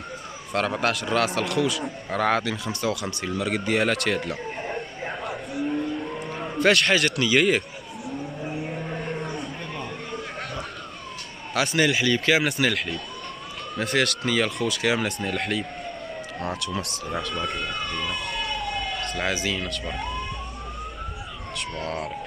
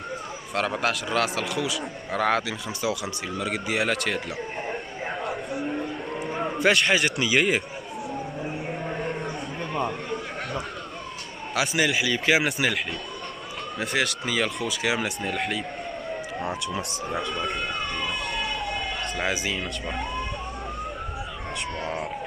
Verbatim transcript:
في أربعطاش الراس الخوش راه عاطين خمسة وخمسين، المرقد ديالها تادله. فاش حاجه تنيه ياك؟ اسنان الحليب كامله، اسنان الحليب ما فيهاش تنيه، الخوش كامله اسنان الحليب. ها انتوما السلعه تبارك الله، السلعه زينه تبارك الله تبارك.